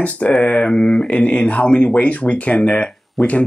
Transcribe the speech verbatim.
um, in, in how many ways we can, uh, we can